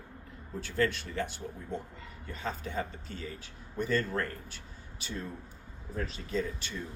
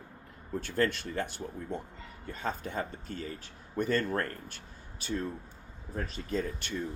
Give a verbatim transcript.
which eventually that's what we want. You have to have the pH within range to eventually get it to